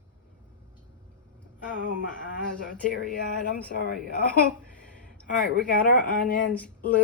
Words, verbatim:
Oh, my eyes are teary-eyed. I'm sorry, y'all. All right, we got our onions.